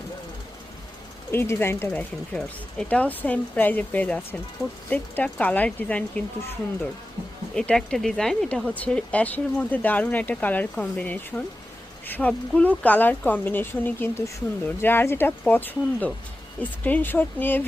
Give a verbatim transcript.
এই ডিজাইনটা দেখেন ভিউয়ার্স, এটাও সেম প্রাইজে পেয়ে যাচ্ছেন। প্রত্যেকটা কালার ডিজাইন কিন্তু সুন্দর। এটা একটা ডিজাইন, এটা হচ্ছে অ্যাশের মধ্যে দারুণ একটা কালার কম্বিনেশন। সবগুলো কালার কম্বিনেশনই কিন্তু সুন্দর। যার যেটা পছন্দ স্ক্রিনশট নিয়ে